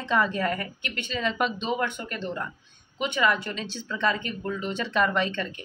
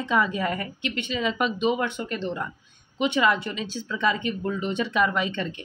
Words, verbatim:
कहा गया है कि पिछले लगभग दो वर्षों के दौरान कुछ राज्यों ने जिस प्रकार की बुलडोजर कार्रवाई करके